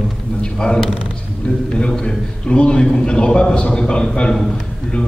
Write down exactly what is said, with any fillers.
naturel, si vous voulez, mais donc euh, tout le monde ne me comprendra pas parce qu'on ne parle pas le, le,